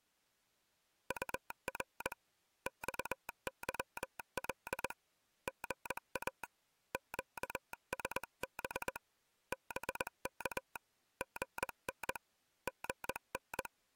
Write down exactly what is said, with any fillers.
(no speech)